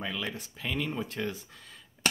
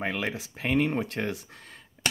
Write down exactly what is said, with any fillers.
my latest painting, which is